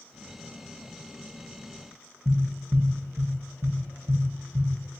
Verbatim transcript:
(no speech)